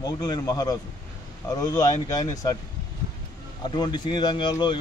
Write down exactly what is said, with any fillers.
మౌటలేని మహారాజు. ఆ రోజు ఆయనకి ఆయనే సాటి. అటువంటి సినీ రంగాల్లో